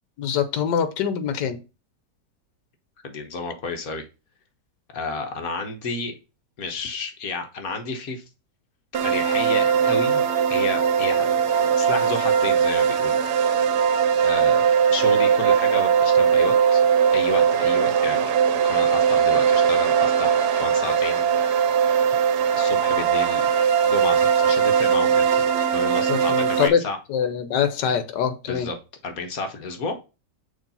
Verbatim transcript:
بالظبط، هم رابطينه بالمكان. دي نظامها كويس أوي. آه أنا عندي، مش يعني أنا عندي في أريحية أوي. هي هي سلاح ذو حدين زي ما بيقولوا. آه شغلي كل حاجة بشتغل أي وقت، أي وقت أي وقت يعني. ممكن أفتح دلوقتي أشتغل، أفتح كمان ساعتين، الصبح بالليل، جمعة سبت، مش هتفرق معاهم جدا. لما مثلا عندك أربعين مرتبط ساعة. آه، بعدد ساعات، اه تمام. بالظبط أربعين ساعة في الأسبوع.